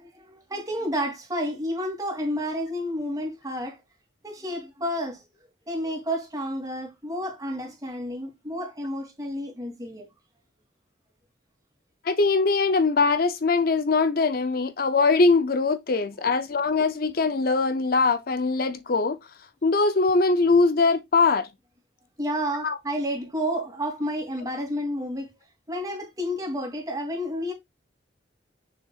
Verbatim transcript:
I think that's why, even though embarrassing moments hurt, they shape us. They make us stronger, more understanding, more emotionally resilient. I think in the end, embarrassment is not the enemy, avoiding growth is. As long as we can learn, laugh, and let go, those moments lose their power. Yeah, I let go of my embarrassment moment. When I would think about it, uh, when we